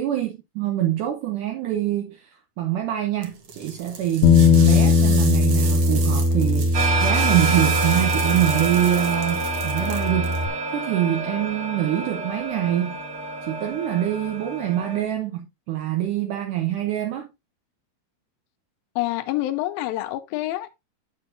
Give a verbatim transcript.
Hiếu Y, mình chốt phương án đi bằng máy bay nha. Chị sẽ tìm vé nên là ngày nào phù hợp thì giá mà được được thì hai chị em mình đi uh, máy bay đi. Thế thì em nghỉ được mấy ngày? Chị tính là đi bốn ngày ba đêm hoặc là đi ba ngày hai đêm á. À, em nghĩ bốn ngày là ok á.